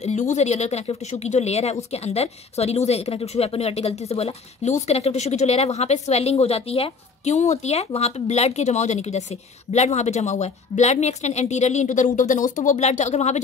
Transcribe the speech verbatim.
Loose radioulnar connective tissue की जो layer है उसके अंदर, सॉरी लूज कनेक्टिव टिश्यू एपोन्यूरिटी गलती से बोला, लूज कनेक्टिव टिश्यू की जो लेयर है वहां पे स्वेलिंग हो जाती है। क्यों होती है? वहां पे ब्लड के जमा हो जाने की वजह से। ब्लड वहां पे जमा हुआ है, ब्लड में extend anteriorly into the root of the nose, तो वो ब्लड अगर वहां पे